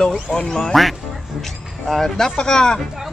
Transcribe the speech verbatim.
online. Uh, napaka